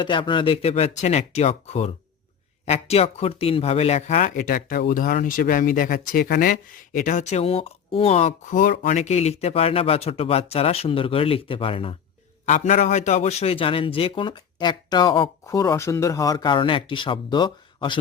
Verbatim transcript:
আপনারা দেখতে পাচ্ছেন একটি অক্ষর একটি অক্ষর তিন ভাবে লেখা। এটা একটা উদাহরণ হিসেবে আমি দেখাচ্ছি এখানে। এটা হচ্ছে উ উ অক্ষর অনেকেই লিখতে পারে না বা ছোট বাচ্চারা সুন্দর করে লিখতে পারে না। আপনারা হয়তো অবশ্যই জানেন যে কোনো একটা অক্ষর অসুন্দর হওয়ার কারণে একটি শব্দ